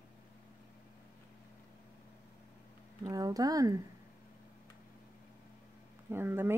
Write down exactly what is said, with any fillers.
Well done. And the